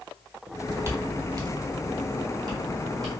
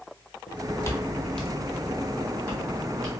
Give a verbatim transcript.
(no speech)